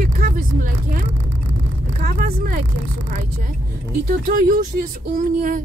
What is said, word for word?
Kawy z mlekiem, kawa z mlekiem, słuchajcie. Mhm. I to to już jest u mnie